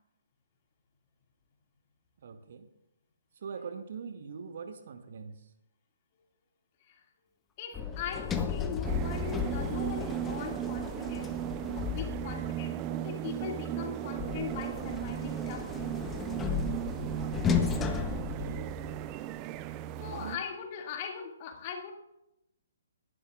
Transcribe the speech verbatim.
Okay. So according to you, what is confidence? If I say no one does not want confidence with confidence, then people become confident by surviving tough moments. So I would, I would, uh, I would